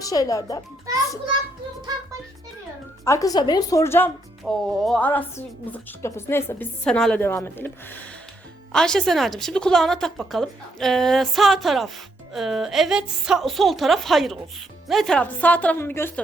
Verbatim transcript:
şeylerden. Ben kulaklığımı takmak istemiyorum. Arkadaşlar benim soracağım. Oo, arası mızıkçılık yapıyorsun. Neyse biz Sena'yla devam edelim. Ayşe Sena'cığım şimdi kulağına tak bakalım. Ee, sağ taraf e, evet, sağ, sol taraf hayır olsun. Ne tarafta? Sağ tarafını göster.